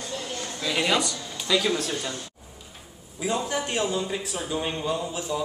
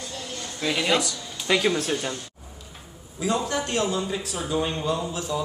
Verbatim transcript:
Anything else? Thank you, Mister Chen. We hope that the Olympics are going well with all